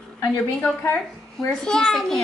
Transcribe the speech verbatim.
On your bingo card, where's the piece of candy?